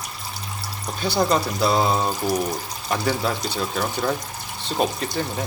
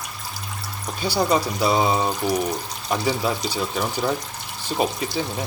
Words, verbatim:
뭐 퇴사가 된다고 안 된다 이렇게 제가 개런티를 할 수가 없기 때문에